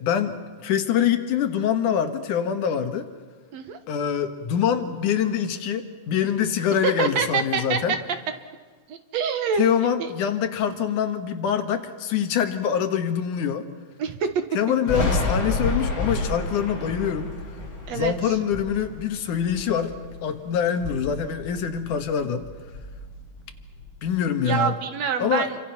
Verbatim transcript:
Ben festivale gittiğimde Duman da vardı, Teoman da vardı. Hı hı. Ee, Duman bir elinde içki, bir elinde sigarayla geldi sahneye zaten. Teoman yanında kartondan bir bardak su içer gibi arada yudumluyor. Teoman'ın birazcık sahnesi ölmüş ama şarkılarına bayılıyorum. Evet. Zampara'nın ölümünü bir söyleyişi var. Aklımda en durur. Zaten benim en sevdiğim parçalardan. Bilmiyorum ya. Ya bilmiyorum ama ben